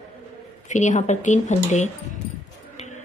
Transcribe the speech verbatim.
फिर यहाँ पर तीन फंदे